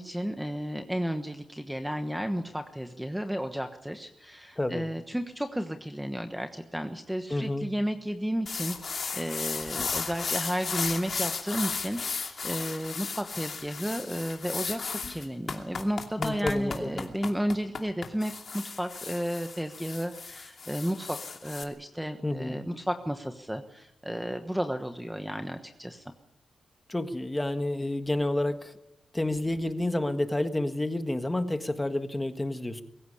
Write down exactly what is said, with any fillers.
için, eee, en öncelikli gelen yer mutfak tezgahı ve ocaktır. Tabii. Eee, çünkü çok hızlı kirleniyor gerçekten. İşte, Hı hı. sürekli yemek yediğim için, eee, özellikle her gün yemek yaptığım için, eee, mutfak tezgahı, eee, ve ocak çok kirleniyor. E, bu noktada, yani, eee, benim öncelikli hedefim hep mutfak, eee, tezgahı, eee, mutfak, eee, işte, Hı hı. eee, mutfak masası, eee, buralar oluyor, yani, açıkçası. Çok iyi. Yani, eee, genel olarak temizliğe girdiğin zaman, detaylı temizliğe girdiğin zaman tek seferde bütün evi temizliyorsun.